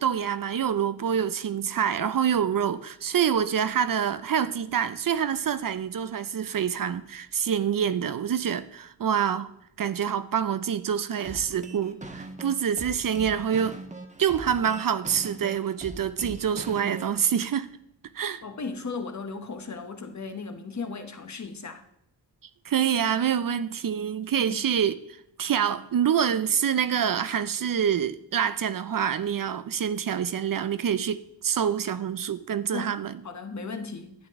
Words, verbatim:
豆芽嘛，又有萝卜，又有青菜，然后又有肉，所以我觉得它的还有鸡蛋，所以它的色彩你做出来是非常鲜艳的。我就觉得哇，感觉好棒哦！自己做出来的食物不只是鲜艳，然后又又还蛮好吃的诶，我觉得自己做出来的东西。哦，被你说的我都流口水了，我准备那个明天我也尝试一下。可以啊，没有问题，可以去调。如果是那个韩式辣酱的话，你要先调一下料，你可以去搜小红书，跟着他嗯，们。好的，没问题。